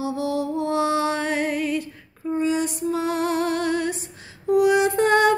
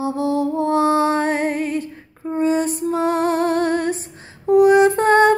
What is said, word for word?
of a white Christmas with a